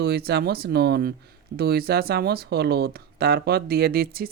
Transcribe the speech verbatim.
দুই চামচ নুন, দুই চা চামচ হলুদ, তারপর দিয়ে দিচ্ছি